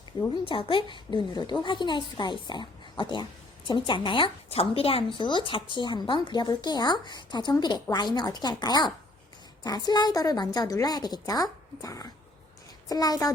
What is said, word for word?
이 흔적을 눈으로도 확인할 수가 있어요. 어때요? 재밌지 않나요? 정비례 함수 자취 한번 그려볼게요. 자, 정비례 y는 어떻게 할까요? 자, 슬라이더를 먼저 눌러야 되겠죠? 자, 슬라이더